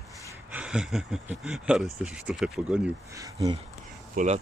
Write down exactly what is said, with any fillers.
Ares też już trochę pogonił. Polacy